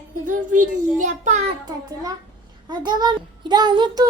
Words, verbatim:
ഇത് വലിയ പാത്രത്തില അഥവാ ഇതാണ്